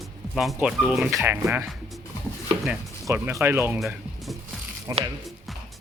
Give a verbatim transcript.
ลองกดดูมันแข็งนะเนี่ยกดไม่ค่อยลงเลยแต่